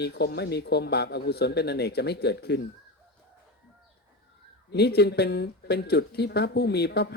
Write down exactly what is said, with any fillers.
มีคมไม่มีคมบาปอกุศลเป็นอเนกจะไม่เกิดขึ้นนี้จึงเป็นเป็นจุดที่พระผู้มีพระ